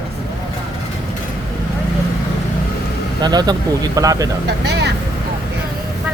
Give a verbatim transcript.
แล้วแล้วท่านปู่กินปลาร้าเป็นเหรอดักแด้